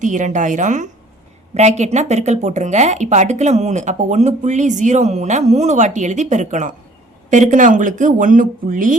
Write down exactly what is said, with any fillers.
இரண்டாயிரம் பிராக்கெட்னா பெருக்கல் போட்டுருங்க. இப்போ அடுக்கில் மூணு, அப்போ ஒன்று புள்ளி ஜீரோ மூணை மூணு வாட்டி எழுதி பெருக்கணும். பெருக்குனா உங்களுக்கு ஒன்று புள்ளி